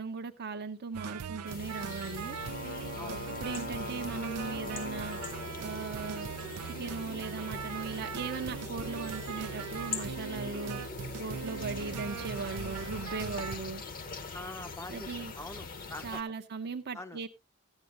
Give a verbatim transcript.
మనం కూడా కాలంతో మారుకుంటూనే రావాలి. ఇప్పుడేంటంటే మనం ఏదన్నా ఆహ్, చికెను లేదా మటను ఇలా ఏవన్నా కూరలు వండుకునేటప్పుడు మసాలాలు రోట్లో పడి దంచేవాళ్ళు, రుబ్బేవాళ్ళు. ఆ! బా అది చెప్పారు. అవును. చాలా సమయం అవును. పట్టేది.